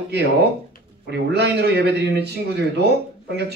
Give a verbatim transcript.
할게요. 우리 온라인으로 예배드리는 친구들도 성경